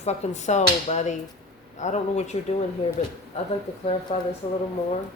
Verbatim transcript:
Fucking soul, buddy. I don't know what you're doing here, but I'd like to clarify this a little more.